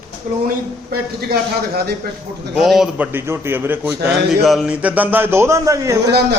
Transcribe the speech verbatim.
Colony ਪਿੱਠ ਜਗਾਠਾ ਦਿਖਾ ਦੇ, ਪਿੱਠ ਪੁੱਠ ਦਿਖਾ ਦੇ। ਬਹੁਤ ਵੱਡੀ ਝੋਟੀ ਆ ਵੀਰੇ, ਕੋਈ ਕਹਿਣ ਦੀ ਗੱਲ ਨਹੀਂ। ਤੇ ਦੰਦਾਂ ਦੋ ਦੰਦ ਆ ਜੀ ਇਹ? ਦੋ ਦੰਦ